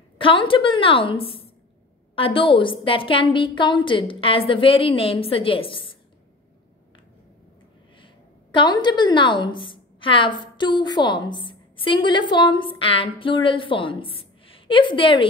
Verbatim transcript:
Countable nouns are those that can be counted, as the very name suggests. Countable nouns have two forms, singular forms and plural forms. If there